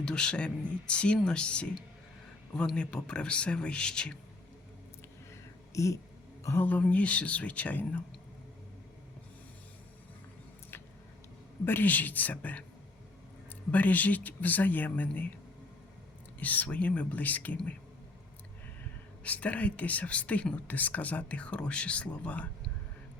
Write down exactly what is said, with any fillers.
душевні цінності, вони попри все вищі. І головніше, звичайно, бережіть себе, бережіть взаємини із своїми близькими. Старайтеся встигнути сказати хороші слова,